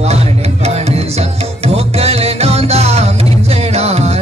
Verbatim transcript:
(no speech)